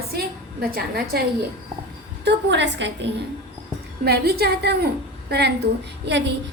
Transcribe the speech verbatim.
से बचाना चाहिए। तो पोरस कहते हैं, मैं भी चाहता हूँ, परंतु यदि